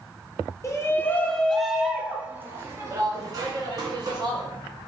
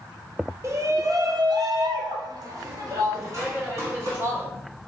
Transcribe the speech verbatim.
But I'll take the bacon and I need this bottle.